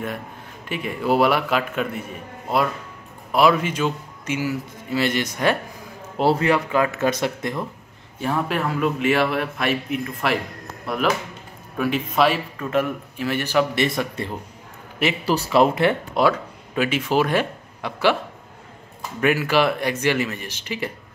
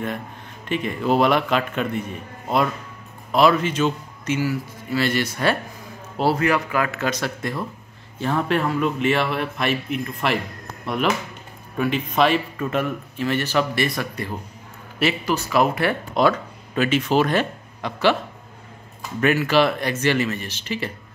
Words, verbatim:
ठीक है, वो वाला काट कर दीजिए। और और भी जो तीन इमेजेस है वो भी आप काट कर सकते हो। यहाँ पे हम लोग लिया हुआ है फाइव इंटू फाइव, मतलब ट्वेंटी फाइव टोटल इमेजेस आप दे सकते हो। एक तो स्काउट है और ट्वेंटी फोर है आपका ब्रेन का एक्सियल इमेजेस, ठीक है।